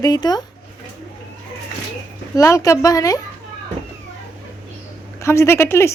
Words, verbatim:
দেখি তো লাল কাপ বাহানে খামচিতে কেটে লইছে।